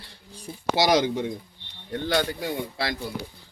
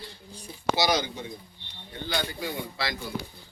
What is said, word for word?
சூப்பராக இருக்குது பாருங்க. எல்லாத்துக்குமே உங்களுக்கு பேண்ட் வந்துடும்.